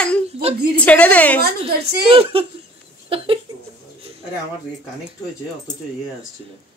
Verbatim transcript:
वो गिर ছেড়ে দে उधर से अरे আমার কানেক্ট হয়েছে অথচ ইয়ে আসছিল